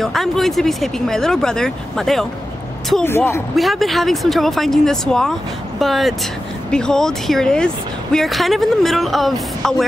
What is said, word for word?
I'm going to be taping my little brother, Mateo, to a wall. We have been having some trouble finding this wall, but behold, here it is. We are kind of in the middle of a